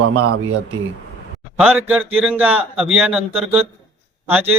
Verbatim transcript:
આવી હતી. હર ઘર તિરંગા અભિયાન અંતર્ગત આજે